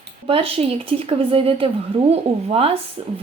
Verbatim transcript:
По-перше, як тільки ви зайдете в гру, у вас